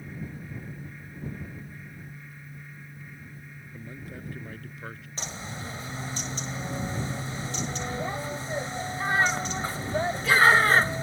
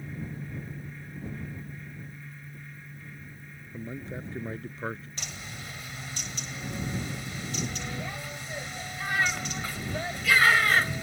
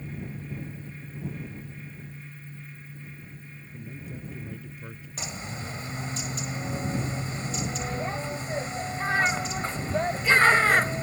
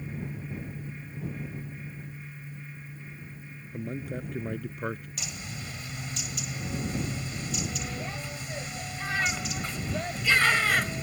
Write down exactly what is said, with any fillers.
A month after my departure.